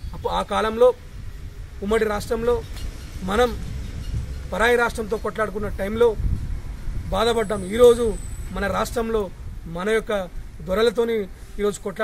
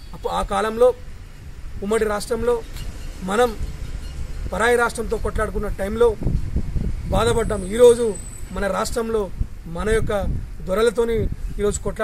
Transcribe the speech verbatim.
అప్పుడు ఆ కాలంలో ఉమ్మడి రాష్ట్రంలో మనం పరాయి రాష్ట్రంతో కొట్లాడుకున్న టైంలో బాధపడ్డాం. ఈరోజు మన రాష్ట్రంలో మన యొక్క దొరలతోని ఈరోజు కొట్లా